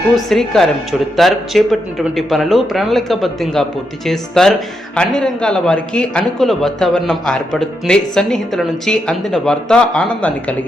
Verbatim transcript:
శ్రీకారం చుడతారు. చేపట్టినటువంటి పనులు ప్రణాళికాబద్ధంగా పూర్తి చేస్తారు. అన్ని రంగాల వారికి అనుకూల వాతావరణం ఏర్పడుతుంది. సన్నిహితుల నుంచి అందిన వార్త ఆనందాన్ని కలిగి